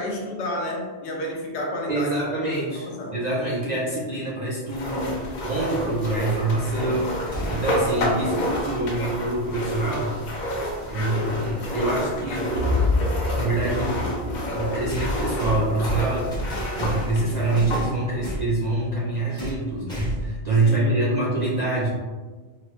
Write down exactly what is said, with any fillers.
estudar, né? E a verificar a qualidade. Exatamente, exatamente. Criar disciplina para estudo, onde procurar informação. Então, assim, isso que eu digo no método profissional, eu acho que, na verdade, o crescimento pessoal e profissional, necessariamente, eles vão, crescer, eles vão caminhar juntos, né? Então, a gente vai pegando maturidade